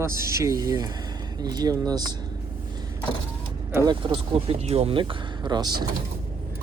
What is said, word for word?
У нас ще є, є в нас електросклопідйомник. Раз.